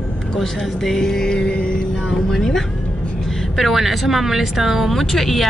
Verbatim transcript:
cosas de la humanidad. Pero bueno, eso me ha molestado mucho y